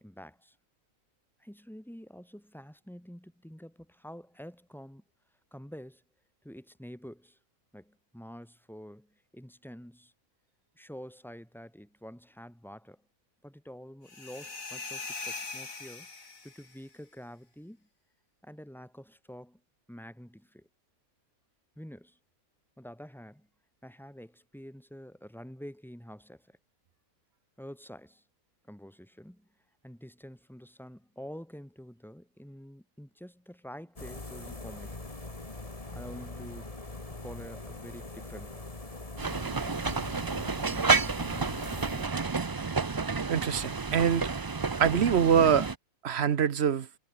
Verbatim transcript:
impacts. It's really also fascinating to think about how Earth com- compares to its neighbors, like Mars, for instance, shows side that it once had water, but it almost lost much of its atmosphere due to weaker gravity and a lack of strong magnetic field. Venus, on the other hand, may have experienced a runaway greenhouse effect. Earth size, composition, and distance from the sun all came together in, in just the right way during formation, allowing to, to follow a very different path. Interesting. And I believe over hundreds of